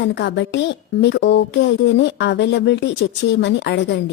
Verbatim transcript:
కాబట్టి మీకు ఓకే అయితేనే అవైలబిలిటీ చెక్ చేయమని అడగండి.